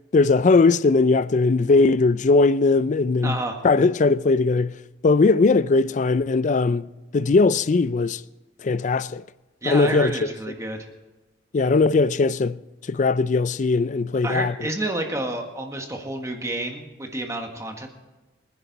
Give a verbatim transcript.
there's a host and then you have to invade or join them and then uh-huh. try to try to play together. But we we had a great time, and um, the D L C was fantastic. Yeah, I, don't know I if heard you had a it was really good. Yeah, I don't know if you had a chance to to grab the D L C and, and play I that. Heard, isn't it like a almost a whole new game with the amount of content?